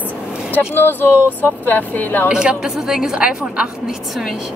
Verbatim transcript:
Ich habe nur so Softwarefehler oder Ich glaube, so. Deswegen ist iPhone acht nichts für mich.